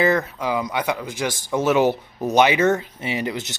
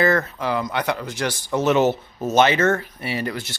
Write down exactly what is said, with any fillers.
Um, I thought it was just a little lighter, and it was just